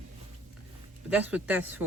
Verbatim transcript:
But that's what that's for.